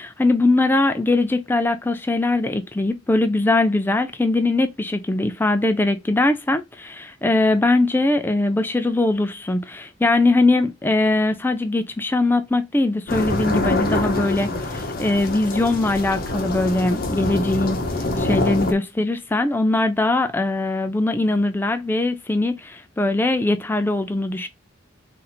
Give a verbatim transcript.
Hani bunlara gelecekle alakalı şeyler de ekleyip böyle güzel güzel kendini net bir şekilde ifade ederek gidersen e, bence e, başarılı olursun. Yani hani e, sadece geçmişi anlatmak değil de söylediğim gibi hani daha böyle e, vizyonla alakalı böyle geleceğin şeylerini gösterirsen onlar da e, buna inanırlar ve seni böyle yeterli olduğunu düşünürler.